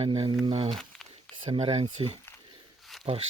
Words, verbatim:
У мене на семеренці